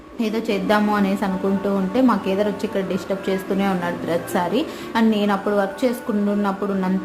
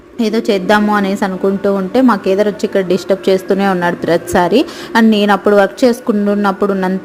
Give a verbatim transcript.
ఏదో చేద్దాము అనేసి అనుకుంటూ ఉంటే మాకు ఏదో వచ్చి ఇక్కడ డిస్టర్బ్ చేస్తూనే ఉన్నాడు ప్రతిసారి. అండ్ నేను అప్పుడు వర్క్ చేసుకుంటున్నప్పుడు ఉన్నంత